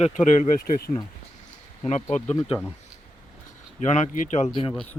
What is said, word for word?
ਇੱਥੋਂ railway station ਆ। ਹੁਣ ਆਪਾਂ ਉੱਧਰ ਨੂੰ ਜਾਣਾ ਜਾਣਾ ਕੀ ਚੱਲਦੇ ਹਾਂ ਬਸ।